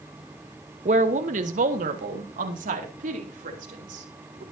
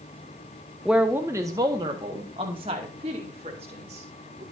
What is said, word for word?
Where a woman is vulnerable, on the side of pity, for instance.